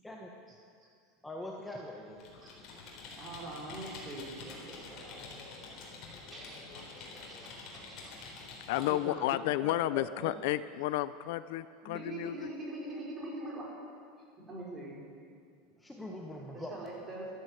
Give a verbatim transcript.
Got it. All right, what's the category then? Hold on, let me see. I know. One, I think one of them is ain't one of them country country music. Let me see. Selective.